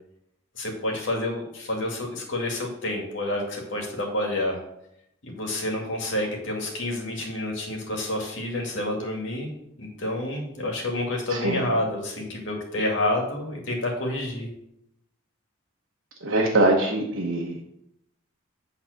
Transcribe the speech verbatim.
Você pode fazer o fazer o seu escolher seu tempo, o horário que você pode trabalhar, e você não consegue ter uns quinze, vinte minutinhos com a sua filha antes dela dormir, então eu acho que alguma coisa está bem Sim. errada, você tem que ver o que está errado e tentar corrigir. Verdade. E